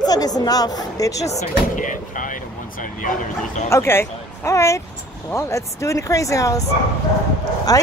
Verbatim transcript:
That is enough. It's just... You can't tie it on one side and the other. Okay. All right. Well, let's do it in the crazy house. I